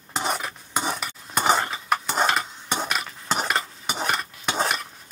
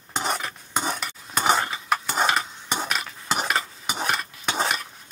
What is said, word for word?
(no speech)